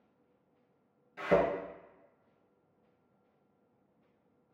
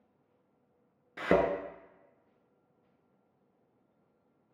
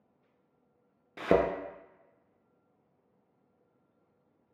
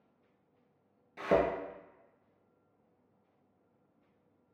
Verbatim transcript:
(no speech)